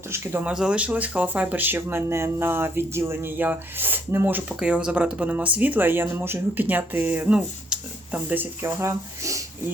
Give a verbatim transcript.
Трошки вдома залишилась. Холофайбер ще в мене на відділенні. Я не можу поки його забрати, бо нема світла. Я не можу його підняти, ну, там десять кілограм.